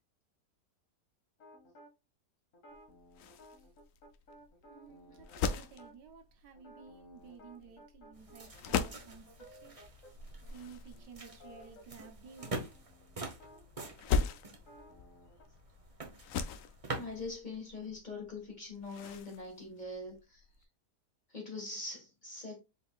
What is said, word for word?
Mm, that's a great idea. What have you been reading lately besides science fiction? Any fiction that really grabbed you? I just finished a historical fiction novel, The Nightingale. It was set